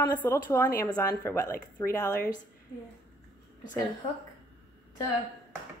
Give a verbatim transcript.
found this little tool on Amazon for what, like three dollars? Yeah. It's got a hook to